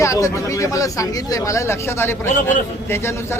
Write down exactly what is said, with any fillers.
आता तुम्ही जे मला सांगितलंय मला लक्षात आले प्रश्न, त्याच्यानुसार